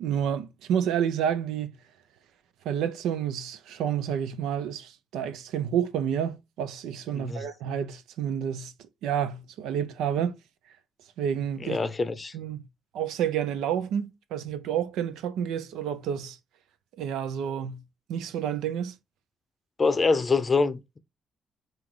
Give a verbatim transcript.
Nur, ich muss ehrlich sagen, die Verletzungschance, sage ich mal, ist da extrem hoch bei mir, was ich so in der Mhm. Vergangenheit zumindest, ja, so erlebt habe. Deswegen gehe ich Ja, kenne ich. hm, auch sehr gerne laufen. Ich weiß nicht, ob du auch gerne joggen gehst oder ob das eher so nicht so dein Ding ist. Boah, ist eher so so 'n